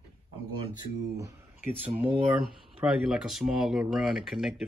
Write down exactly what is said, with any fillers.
I'm going to get some more, probably get like a small little run and connect it